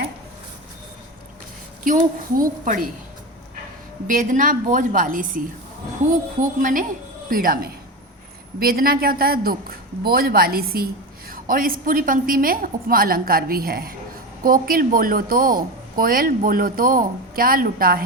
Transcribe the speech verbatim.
क्यों फूंक पड़ी वेदना बोझ बाली सी। फूंक फूंक मैंने पीड़ा में, वेदना क्या होता है दुख, बोझ बाली सी। और इस पूरी पंक्ति में उपमा अलंकार भी है। कोकिल बोलो तो, कोयल बोलो तो, क्या लुटा है